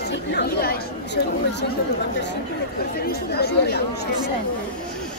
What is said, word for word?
Sì, no, dai, sono come sempre lo fantascienza, preferisco da sola.